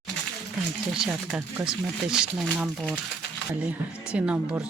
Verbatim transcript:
Там дівчатка, косметичний набор. Ці набор